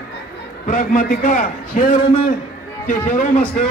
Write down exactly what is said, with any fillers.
Πραγματικά χαίρομαι και χαιρόμαστε